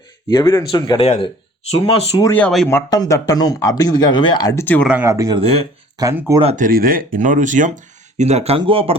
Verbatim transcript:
எவிடன்ஸும் கிடையாது. சும்மா சூர்யாவை மட்டம் தட்டணும் அப்படிங்கிறதுக்காகவே அடித்து விடுறாங்க அப்படிங்கிறது கண் கூட தெரியுது. இன்னொரு விஷயம், இந்த கங்குவா படத்தை